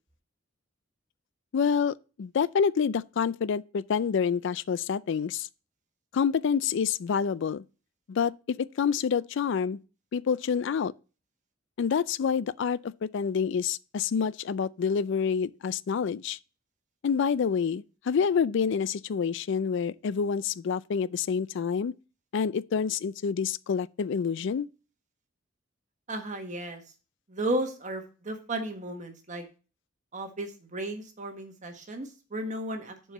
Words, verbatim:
Well, definitely the confident pretender in casual settings. Competence is valuable, but if it comes without charm, people tune out. And that's why the art of pretending is as much about delivery as knowledge. And by the way, have you ever been in a situation where everyone's bluffing at the same time and it turns into this collective illusion? Haha, yes. Those are the funny moments, like office brainstorming sessions where no one actually